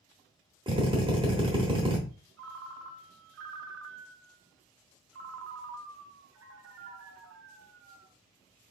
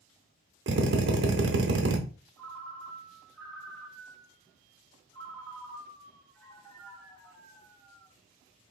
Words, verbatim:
(no speech)